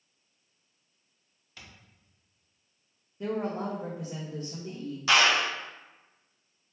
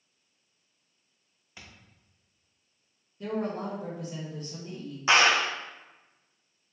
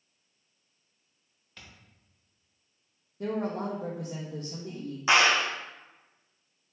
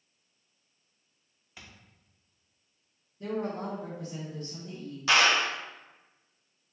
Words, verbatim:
There were a lot of representatives from the East.